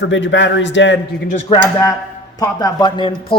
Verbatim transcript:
forbid your battery's dead, you can just grab that, pop that button in, pull